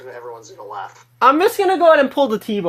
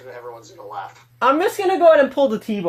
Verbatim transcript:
Everyone's gonna laugh. I'm just gonna go ahead and pull the T-bone.